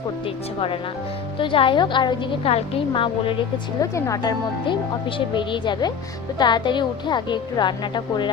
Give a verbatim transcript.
করতে ইচ্ছে করে না। তো যাই হোক, আর ওইদিকে কালকেই মা বলে রেখেছিল যে নটার মধ্যে অফিসে বেরিয়ে যাবে, তো তাড়াতাড়ি উঠে আগে একটু রান্নাটা করে